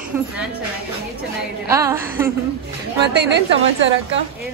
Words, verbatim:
ಮತ್ತೆ ಇನ್ನೇನ್ ಸಮಾಚಾರ ಅಕ್ಕ?